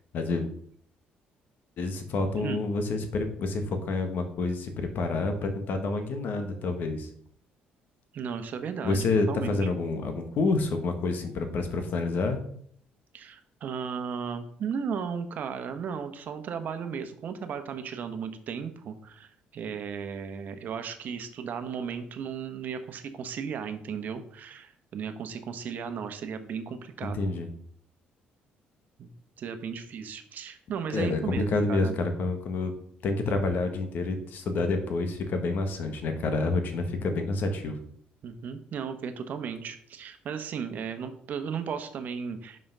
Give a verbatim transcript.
Às vezes falta Hum. um, você, se pre- você focar em alguma coisa e se preparar para tentar dar uma guinada, talvez. Não, isso é verdade, Você está fazendo totalmente. algum, algum curso, alguma coisa assim para se profissionalizar? Ah, não, cara, não, só um trabalho mesmo. Como o trabalho tá me tirando muito tempo, é, eu acho que estudar no momento não, não ia conseguir conciliar, entendeu? Eu não ia conseguir conciliar, não, acho que seria bem complicado, Entendi. seria bem difícil. Não, mas é É, é isso mesmo, complicado mesmo, cara. cara, quando, quando tem que trabalhar o dia inteiro e estudar depois, fica bem maçante, né, cara? A rotina fica bem cansativa. Uhum. Não, ver totalmente. Mas assim, é, não- eu não posso também.